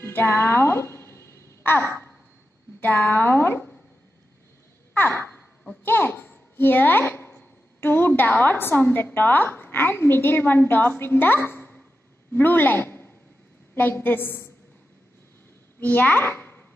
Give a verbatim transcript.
down, up, down, up. Okay. Here two dots on the top and middle one dot in the blue line. Like this. We are